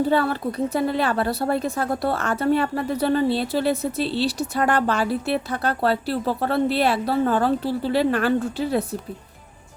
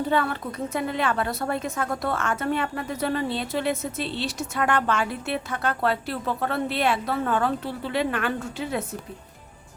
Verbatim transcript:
বন্ধুরা আমার কুকিং চ্যানেলে আবারও সবাইকে স্বাগত। আজ আমি আপনাদের জন্য নিয়ে চলে এসেছি ইস্ট ছাড়া বাড়িতে থাকা কয়েকটি উপকরণ দিয়ে একদম নরম তুলতুলে নান রুটির রেসিপি।